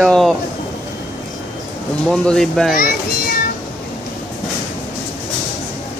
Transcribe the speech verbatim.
Un mondo di bene.